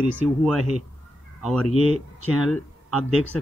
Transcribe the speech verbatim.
receive हुआ है और ये चैनल आप देख सकते